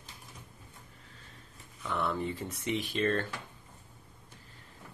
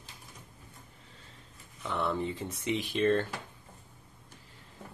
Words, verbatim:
Um, you can see here